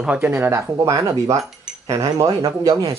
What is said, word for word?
thôi, cho nên là Đạt không có bán là vì vậy. Hàng hay mới thì nó cũng giống như hàng